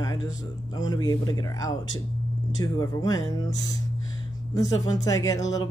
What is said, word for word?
I just, I want to be able to get her out to, to whoever wins and stuff once I get a little bit